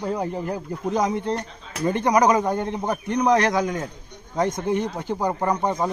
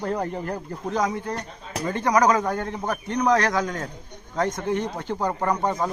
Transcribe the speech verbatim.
पूर्वी आम्ही ते वेडीच्या माडाखाली जायचं बघा तीन वेळा हे झालेले आहेत. काही सगळी ही पशु परंपरा चालू